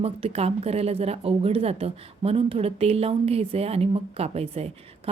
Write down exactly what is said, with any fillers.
मग ते काम करायला जरा अवघड जातं, म्हणून थोडं तेल लावून घ्यायचं आहे आणि मग कापायचं आहे.